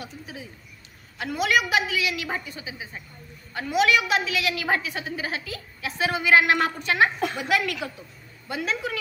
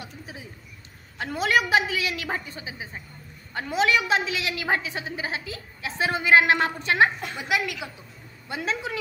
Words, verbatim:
स्वातंत्र्य अनमोल योगदान दिले ज्यांनी भारतीय स्वातंत्र्यासाठी, अनमोल योगदान दिले ज्यांनी भारतीय स्वातंत्र्यासाठी त्या सर्व वीरांना महापुरुषांना वंदन मी करतो. वंदन करून